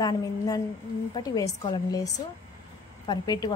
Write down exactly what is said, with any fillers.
దాని మీద బట్టి వేసుకోవాలని లేసు పర్ఫెక్ట్గా